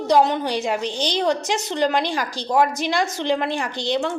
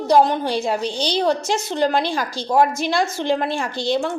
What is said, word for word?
দমন হয়ে যাবে। এই হচ্ছে সুলেমানি হাকিক, অরিজিনাল সুলেমানি হাকিক। এবং